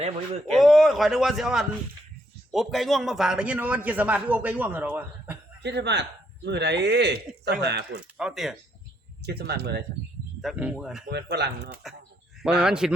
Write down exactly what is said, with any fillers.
โอ้ยข่อยนึกว่าสิเอาอันอบไก่ง่วงมาฝากได้ยินว่าวันคิดสมาร์ทพี่อบไก่ง่วงเหรอวะคิดสมาร์ทมือไหนต้องหาคุณเอาเตี้ยคิดสมาร์ทมือไหนจักงูกันโมเมนต์ฝรั่งเนาะโมเมนต์คิด